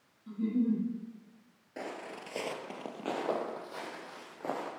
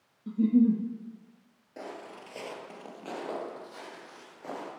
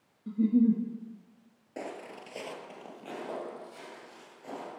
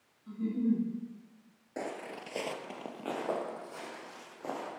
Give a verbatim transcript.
(no speech)